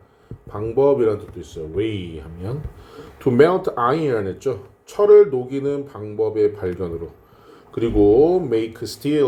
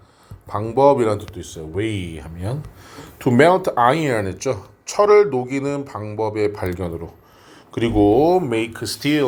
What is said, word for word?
방법이라는 뜻도 있어요. way 하면 to melt iron 했죠. 철을 녹이는 방법의 발견으로. 그리고 make steel